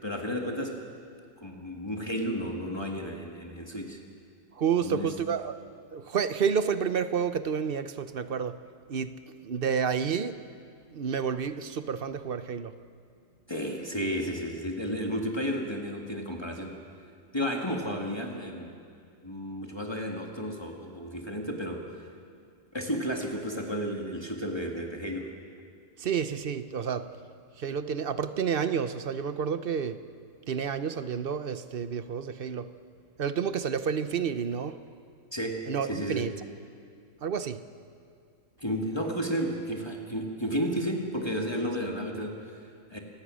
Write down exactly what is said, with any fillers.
Pero a final de cuentas, un Halo no, no, no hay en, en, en Switch. Justo, justo. Halo fue el primer juego que tuve en mi Xbox, me acuerdo. Y de ahí me volví súper fan de jugar Halo. Sí, sí, sí, sí, sí. El, el multiplayer no tiene, no tiene comparación. Digo, hay como jugabilidad eh, mucho más variada en otros o, o diferente, pero es un clásico, pues, tal cual el, el shooter de, de, de Halo. Sí, sí, sí. O sea, Halo tiene, aparte tiene años. O sea, yo me acuerdo que tiene años saliendo este, videojuegos de Halo. El último que salió fue el Infinity, ¿no? Sí. No, sí, Infinite. Sí, sí. Algo así. In, no, creo que sea Infinity, sí, porque decía el nombre de la nave.